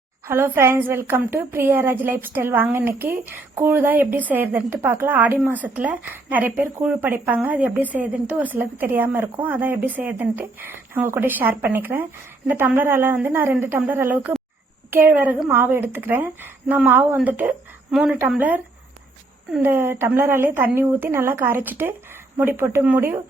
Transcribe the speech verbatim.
Hello friends, welcome to Priyaraj life style. வாங்க இன்னைக்கு கூழ் தான் எப்படி செய்யறதுன்ட்டு பார்க்கலாம். ஆடி மாசத்துல நிறைய பேர் கூழ் படைப்பாங்க. அது எப்படி செய்யறதுன்ட்டு ஒரு சிலருக்கு தெரியாம இருக்கும். அதான் எப்படி செய்யறதுன்ட்டு நான் உங்க கூட ஷேர் பண்ணிக்கிறேன். இந்த டம்ளர் அளவு வந்து நான் ரெண்டு டம்ளர் அளவுக்கு கேழ்வரகு மாவு எடுத்துக்கிறேன். நான் மாவு வந்துட்டு மூணு டம்ளர் இந்த டம்ளராலே தண்ணி ஊற்றி நல்லா கரைச்சிட்டு முடி போட்டு முடி